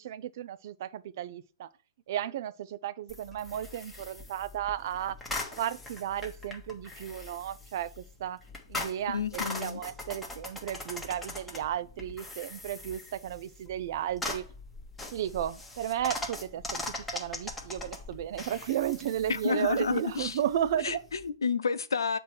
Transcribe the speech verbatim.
anche tu, una società capitalista e anche una società che secondo me è molto improntata a farti dare sempre di più, no? Cioè questa idea che dobbiamo essere sempre più bravi degli altri, sempre più stacanovisti degli altri. Ti dico, per me potete essere tutti stacanovisti, io ve ne sto bene tranquillamente nelle mie ore di lavoro. In questa